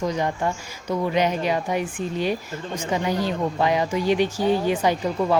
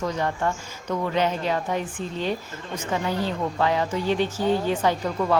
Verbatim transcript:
हो जाता, तो वो रह गया था इसीलिए उसका नहीं हो पाया। तो ये देखिए ये साइकिल को